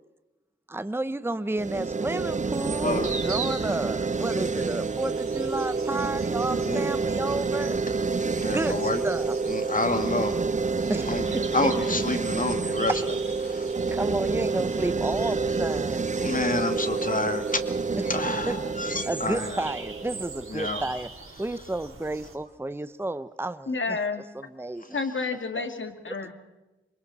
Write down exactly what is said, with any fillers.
I know you're going to be in that swimming pool doing a, what is it, a fourth of July party, all the family over. Good yeah, stuff. I don't know. I'm going to be sleeping. I'm going to be resting. Come on, you ain't going to sleep all the time. Man, I'm so tired. A good right. tired. This is a good yeah. tired. We're so grateful for you. So, I mean, yeah. it's just amazing. Congratulations, Earth.